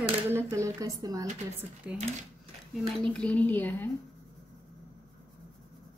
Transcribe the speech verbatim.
अलग अलग कलर का इस्तेमाल कर सकते हैं। ये मैंने ग्रीन लिया है।